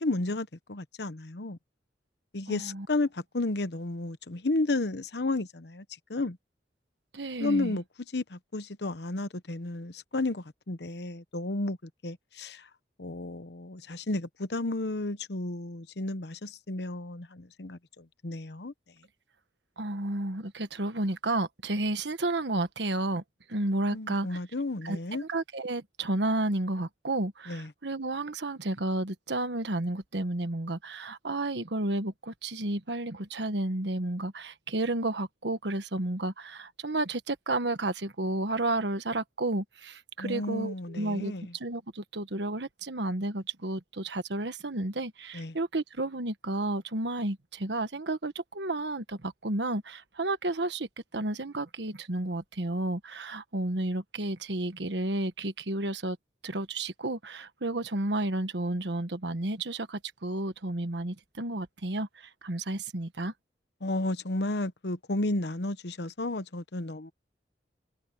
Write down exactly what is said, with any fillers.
그렇게 문제가 될 것 같지 않아요. 이게 어 습관을 바꾸는 게 너무 좀 힘든 상황이잖아요 지금. 그러면 뭐 네. 굳이 바꾸지도 않아도 되는 습관인 것 같은데 너무 그렇게 어 자신에게 부담을 주지는 마셨으면 하는 생각이 좀 드네요. 네. 어 이렇게 들어보니까 되게 신선한 것 같아요. 음 음 뭐랄까 정말요? 약간 네. 생각의 전환인 것 같고, 네. 그리고 항상 제가 늦잠을 자는 것 때문에 뭔가 '아 이걸 왜 못 고치지. 빨리 고쳐야 되는데.' 뭔가 게으른 것 같고, 그래서 뭔가 정말 죄책감을 가지고 하루하루를 살았고, 그리고 어 정말 이게 네. 고치려고도 또 노력을 했지만 안 돼 가지고 또 좌절을 했었는데, 네. 이렇게 들어보니까 정말 이 제가 생각을 쪼끔만 더 바꾸면 편하게 살 수 있겠다는 생각이 드는 것 같아요. 어 오늘 이렇게 제 얘기를 귀 기울여서 들어 주시고, 그리고 정말 이런 좋은 조언도 많이 해 주셔 가지고 도움이 많이 됐던 것 같아요. 감사했습니다. 어 정말 그 고민 나눠 주셔서 저도 너무